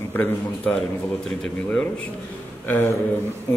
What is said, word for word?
Um prémio monetário no valor de trinta mil euros, um